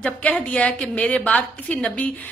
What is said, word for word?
जब कह दिया है कि मेरे बाद किसी नबी